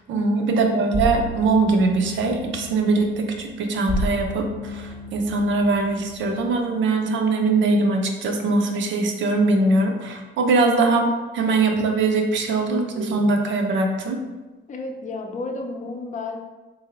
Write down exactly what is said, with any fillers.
Imm, bir de, böyle, mum gibi bir şey. İkisini birlikte küçük bir çantaya yapıp insanlara vermek istiyoruz ama yani tam da emin değilim açıkçası. Nasıl bir şey istiyorum bilmiyorum. O biraz daha hemen yapılabilecek bir şey olduğu için son dakikaya bıraktım. Evet ya, bu arada mum ben